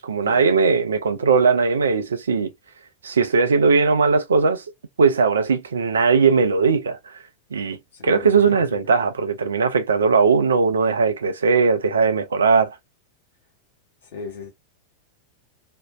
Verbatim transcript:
como nadie me, me controla, nadie me dice si, si estoy haciendo bien o mal las cosas, pues ahora sí que nadie me lo diga. Y Sí, creo que eso es una desventaja porque termina afectándolo a uno, uno deja de crecer, deja de mejorar. sí, sí.